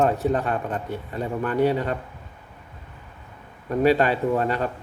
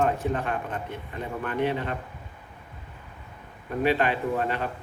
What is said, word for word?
ก็คิดราคาปกติอะไรประมาณนี้นะครับมันไม่ตายตัวนะครับ